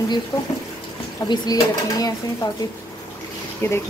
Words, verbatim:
इसको अब इसलिए रखेंगे ऐसे ताकि ये देखिए